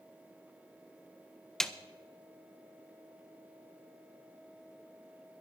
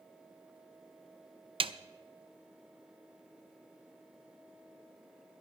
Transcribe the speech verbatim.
(no speech)